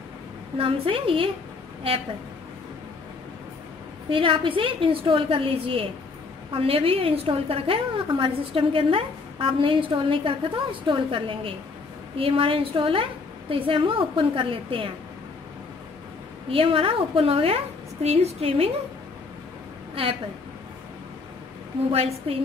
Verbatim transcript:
नाम से ये ऐप है। फिर आप इसे इंस्टॉल कर लीजिए। हमने अभी इंस्टॉल कर रखा है हमारे सिस्टम के अंदर, आपने इंस्टॉल नहीं कर रखा तो इंस्टॉल कर लेंगे। ये हमारा इंस्टॉल है तो इसे हम ओपन कर लेते हैं। ये हमारा ओपन हो गया स्क्रीन स्ट्रीमिंग ऐप है, मोबाइल स्क्रीन